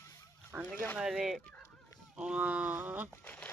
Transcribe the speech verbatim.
అందుకే మరి